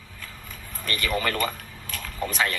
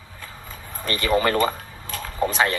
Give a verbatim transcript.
มีกี่องค์ไม่รู้อะผมใส่อย่าง